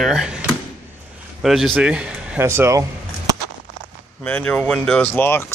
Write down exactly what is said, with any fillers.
there. But as you see, S L, manual windows, locks.